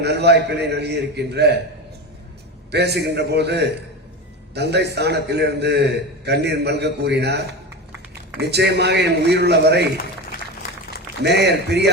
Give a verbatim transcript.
நல்வாய்ப்பினை நல்கியிருக்கின்ற பேசுகின்ற போது தந்தை ஸ்தானத்திலிருந்து கண்ணீர் மல்க கூறினார். நிச்சயமாக என் உயிருள்ள வரை மேயர் பிரியா